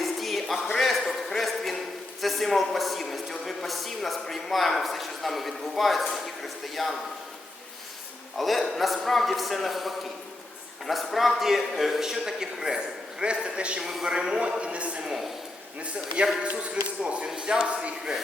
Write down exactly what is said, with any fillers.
дії, а хрест, от хрест, він, це символ пасивності. От ми пасивно сприймаємо все, що з нами відбувається, такі християни. Але насправді все навпаки. Насправді, що таке хрест? Хрест – це те, що ми беремо і несемо. Як Ісус Христос, Він взяв свій хрест.